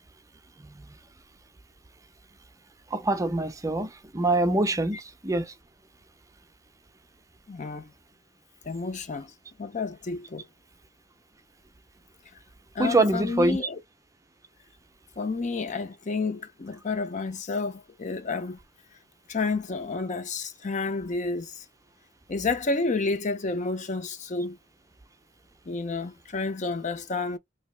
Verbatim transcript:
A part of myself, my emotions. Yes. Mm, emotions. Well, that's deep. Oh. Which Um, one is for it for you? me, for me, I think the part of myself is, I'm trying to understand is is actually related to emotions too. You know, trying to understand.